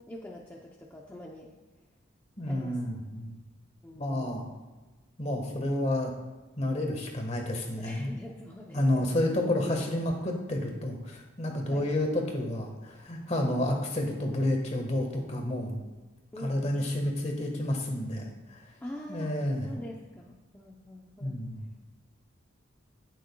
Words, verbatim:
良くなっちゃう時とかたまにうあります。ん。うん、まあ、もうそれは慣れるしかないですね。そうであの、すね。そういうところ走りまくってると、なんかどうはい。いう時は、あの、アクセルとブレーキをどうとかもううん。体に染みついていきますんで、ああ、そうえですか。うんうんえ、うん。うん。